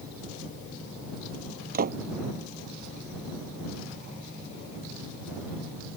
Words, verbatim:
(no speech)